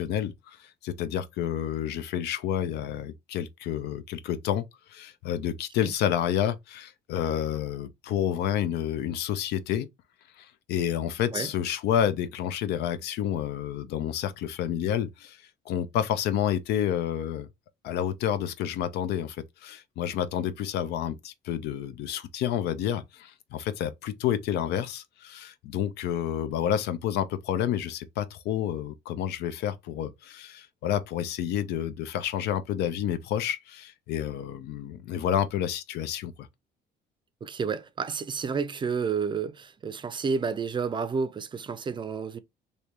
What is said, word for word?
C'est-à-dire que j'ai fait le choix il y a quelques, quelques temps, heu, de quitter le salariat, heu, pour ouvrir une, une société et en fait, Ouais. ce choix a déclenché des réactions, heu, dans mon cercle familial qui ont pas forcément été, heu, à la hauteur de ce que je m'attendais, en fait. Moi, je m'attendais plus à avoir un petit peu de de soutien, on va dire. En fait, ça a plutôt été l'inverse. Donc heu, bah, voilà, ça me pose un peu problème et je sais pas trop, heu, comment je vais faire pour, heu, voilà, pour essayer de de faire changer un peu d'avis mes proches et hem et voilà un peu la situation, quoi. OK, ouais. Bah, c'est c'est vrai que, heu heu, se lancer, bah, déjà bravo parce que se lancer dans une